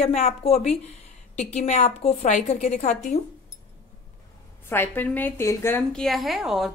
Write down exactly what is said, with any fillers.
मैं आपको अभी टिक्की में आपको फ्राई करके दिखाती हूँ। फ्राई पैन में तेल गरम किया है और